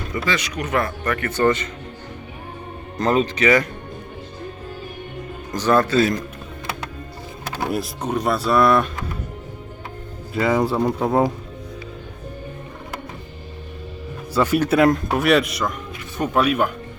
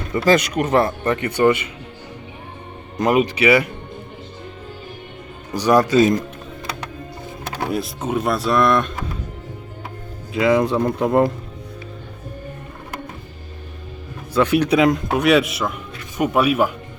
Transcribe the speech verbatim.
To też kurwa takie coś malutkie. Za tym jest kurwa za... Gdzie ja ją zamontował? Za filtrem powietrza, fu, paliwa.